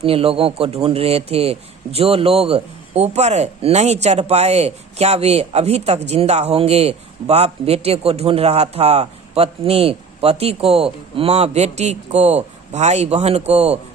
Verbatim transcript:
अपने लोगों को ढूंढ रहे थे। जो लोग ऊपर नहीं चढ़ पाए, क्या वे अभी तक जिंदा होंगे? बाप बेटे को ढूंढ रहा था, पत्नी पति को, माँ बेटी को, भाई बहन को,